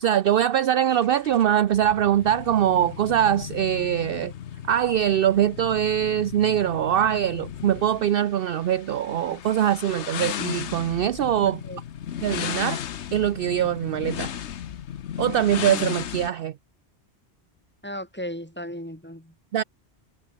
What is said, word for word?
sea, yo voy a pensar en el objeto y me vas a empezar a preguntar como cosas, eh, ay, el objeto es negro, o ay, el- me puedo peinar con el objeto, o cosas así, ¿me entendés? Y con eso vas a adivinar qué es lo que yo llevo en mi maleta. O también puede ser maquillaje. Ah, ok, está bien entonces.